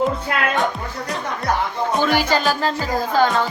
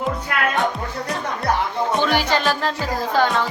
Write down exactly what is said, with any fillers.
पूर्वीच्या लग्नांमध्ये जसं अनाऊन्स